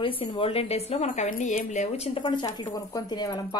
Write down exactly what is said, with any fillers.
Involved days లో మనకు అవన్నీ ఏం లేవు. చింతపండు చాక్లెట్ కొనుక్కొని తినేవాళ్ళం.